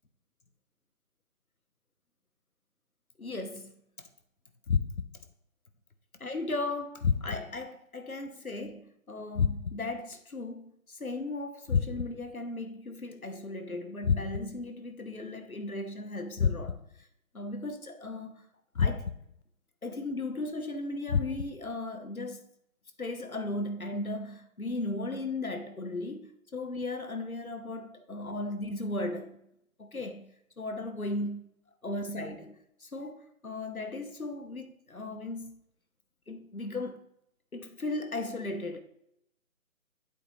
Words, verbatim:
Yes, and uh, I, I, I can say uh, that's true. Saying off social media can make you feel isolated, but balancing it with real life interaction helps a lot. Uh, because uh, I I think due to social media, we uh, just stays alone and uh, we involve in that only. So we are unaware about uh, all these word. Okay, so what are going our side? So uh, that is so with uh, means it become it feel isolated.